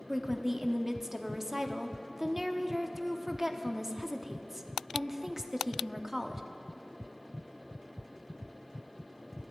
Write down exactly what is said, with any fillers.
Frequently in the midst of a recital, the narrator through forgetfulness hesitates and thinks that he can recall it.